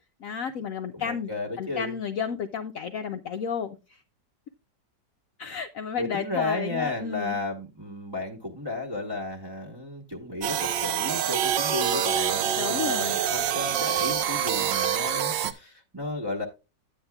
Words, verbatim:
Đó, thì mình là mình Cũng ô canh, kê đó mình canh chứ. người dân từ trong chạy ra là mình chạy vô. Là mình phải Vậy đợi tính ra á thời nữa, nha, ừm. là, ừm, bạn cũng đã, gọi là, hả, chuẩn bị rất là kỹ cho cái chuyến đi của bạn, Đúng rồi. và không có để cái vùng mà nó nó, gọi là